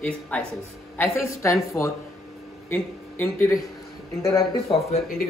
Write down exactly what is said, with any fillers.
is I S I S. I S I S stands for in, inter, Interactive Software Integration